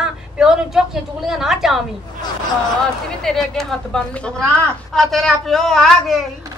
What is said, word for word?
प्यो नूं चौकियां चुगलियां ना चावी। हां असि भी तेरे अगे हथ बन। सुखना आ तेरा प्यो आ गए।